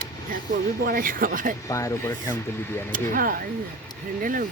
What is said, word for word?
করবি পরে সবাই পায়ের উপরে ঠ্যাং তুলি দিয়ে নাকি হ্যাঁ হ্যান্ডেল